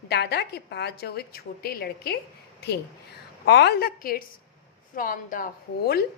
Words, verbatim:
दादा के पास जो एक छोटे लड़के थे। All the kids from the whole